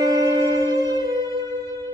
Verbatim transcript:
(no speech)